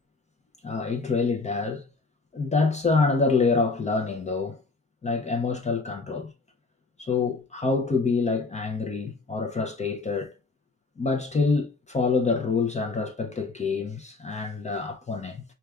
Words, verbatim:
Uh, it really does. That's another layer of learning, though, like emotional control. So, how to be like angry or frustrated, but still follow the rules and respect the games and uh, opponent.